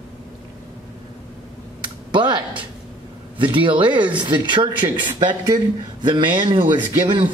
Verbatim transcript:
But the deal is, the church expected the man who was given